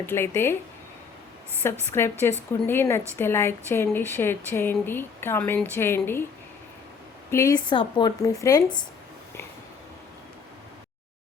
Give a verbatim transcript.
అట్లయితే సబ్స్క్రైబ్ చేసుకోండి, నచ్చితే లైక్ చేయండి, షేర్ చేయండి, కామెంట్ చేయండి. Please support me friends.